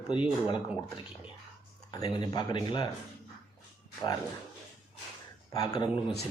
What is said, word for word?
பெரிய ஒரு விளக்கம் கொடுத்துருக்கீங்க. அதை கொஞ்சம் பார்க்குறீங்களா? பாருங்கள், பார்க்குறவங்களுக்கும் சரி